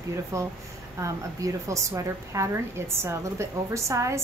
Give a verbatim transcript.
Beautiful, um, a beautiful sweater pattern. It's a little bit oversized.